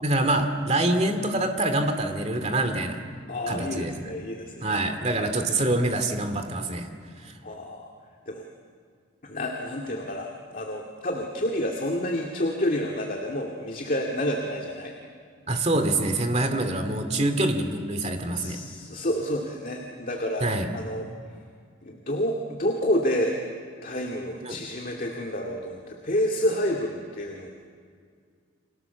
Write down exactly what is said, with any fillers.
だからまあ、来年とかだったら頑張ったら寝れるかな、みたいなああ、いい形で。ですね、いいですね。はい。だからちょっとそれを目指して頑張ってますね。ああ、でも、な、なんていうのかな、あの、多分距離がそんなに長距離の中でも短い、長くないじゃない。あ、そうですね。せんごひゃくメートルはもう中距離に分類されてますね。そ、そうだよね。だから、はい。あの、ど、どこでタイムを縮めていくんだろうと思って、ペース配分っていう